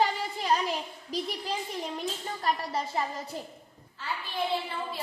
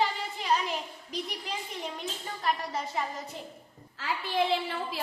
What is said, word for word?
દર્શાવ્યો છે અને બીજી પેન્સિલે મિનિટનો કાંટો દર્શાવ્યો છે. આરટીએલએમ નો ઉપયોગ